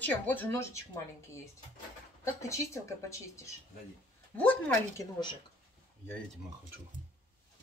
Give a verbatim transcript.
Чем? Вот же ножичек маленький есть. Как ты чистилкой почистишь? Дай. Вот маленький ножик. Я этим хочу.